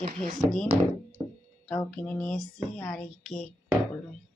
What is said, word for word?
এই ফেস ক্রিমটাও কিনে নিয়ে এসেছি আর এই কেকগুলো।